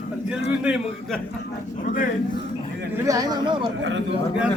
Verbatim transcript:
जिलेबी नाही मग जिलेबी आहे ना भरपूर.